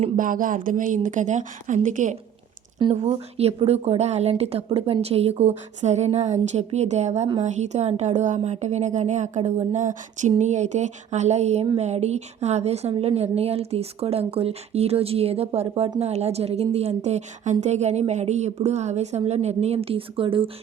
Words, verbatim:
బాగా అర్థమైంది కదా, అందుకే నువ్వు ఎప్పుడూ కూడా అలాంటి తప్పుడు పని చెయ్యకు సరేనా అని చెప్పి దేవ మాహీతో అంటాడు. ఆ మాట వినగానే అక్కడ ఉన్న చిన్ని అయితే అలా ఏం మ్యాడీ ఆవేశంలో నిర్ణయాలు తీసుకోడు అంకుల్, ఈరోజు ఏదో పొరపాటున అలా జరిగింది అంతే, అంతేగాని మ్యాడీ ఎప్పుడూ ఆవేశంలో నిర్ణయం తీసుకోడు.